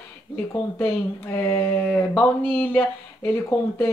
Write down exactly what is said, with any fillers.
ele contém é, baunilha, ele contém